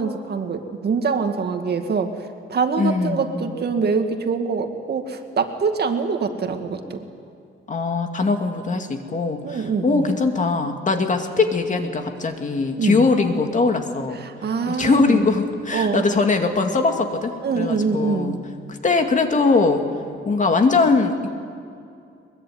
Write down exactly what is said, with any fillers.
연습하는 거 문장 완성하기 위해서 단어 같은 것도 음. 좀 외우기 좋은 것 같고 나쁘지 않은 것 같더라고 그것도. 어, 단어 공부도 할 수 있고. 응, 응, 오, 응. 괜찮다. 나 네가 스픽 얘기하니까 갑자기 듀오링고 떠올랐어. 아. 듀오링고 어. 나도 전에 몇 번 써봤었거든. 응, 그래가지고 응, 응. 그때 그래도 뭔가 완전